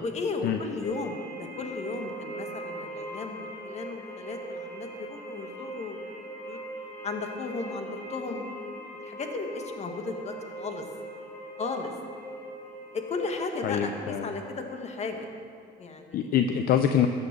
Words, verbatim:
وإيه إمم. وكل يوم، ده كل يوم كان مثلًا العمام والخِلان والخالات والعمّات يروحوا يزوروا البيوت عند أخوهم، عند أختهم، الحاجات دي ما بقتش موجودة دلوقتي خالص، خالص. آآ كل حاجة بقى، طيب قيس على كده كل حاجة، ي يعني أنتِ أنتِ قصدِك إن